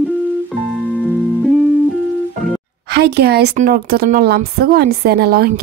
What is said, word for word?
Hi guys, nor to no lamsago and sena long